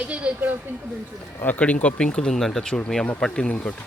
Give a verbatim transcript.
అక్కడ ఇంకో పింక్ ఉందంట చూడు, మీ అమ్మ పట్టింది ఇంకోటి.